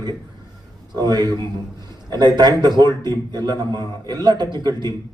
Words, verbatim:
So I um, and I thank the whole team, ella namma ella technical team.